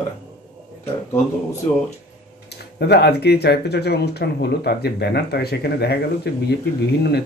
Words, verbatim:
এটা তদন্ত অবশ্যই হওয়া উচিত। দাদা, আজকে চায় পে চর্চা অনুষ্ঠান হলো, তার যে ব্যানার, তাই সেখানে দেখা গেল যে বিজেপির বিভিন্ন